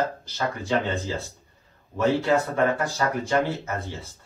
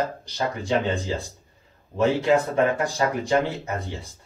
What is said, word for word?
شکل جمع ازی است و یکی از طریقه شکل جمع ازی است.